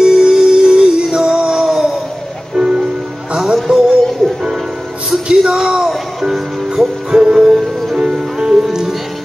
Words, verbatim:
あの好きな心